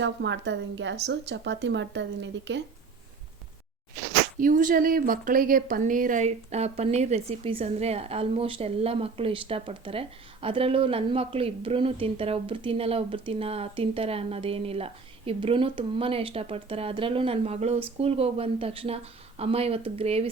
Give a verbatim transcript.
Of ಮಾಡ್ತಾ ಇದ್ದೀನಿ gas. Chapati ಮಾಡ್ತಾ ಇದ್ದೀನಿ ಇದಕ್ಕೆ. ಯೂಶಲಿ ಮಕ್ಕಳಿಗೆ ಪನ್ನೀರ್ ಐ ಪನ್ನೀರ್ ರೆಸಿಪೀಸ್ ಅಂದರೆ ಆಲ್ಮೋಸ್ಟ್ ಎಲ್ಲ ಮಕ್ಕಳು ಇಷ್ಟಪಡ್ತಾರೆ. ಅದರಲ್ಲೂ ನನ್ನ ಮಕ್ಕಳು ಇಬ್ಬರೂ ತಿಂತಾರೆ, ಒಬ್ಬರು ತಿನ್ನಲ್ಲ ಒಬ್ಬರು ತಿನ್ನ ತಿಂತಾರೆ ಅನ್ನೋದೇನಿಲ್ಲ. ಇಬ್ಬರೂ ತುಂಬಾ ಇಷ್ಟಪಡ್ತಾರೆ. ಅದರಲ್ಲೂ ನನ್ನ ಮಗಳು ಸ್ಕೂಲ್ಗೆ ಹೋಗಿ ಬಂದ ತಕ್ಷಣ ಅಮ್ಮ ಇವತ್ತು ಗ್ರೇವಿ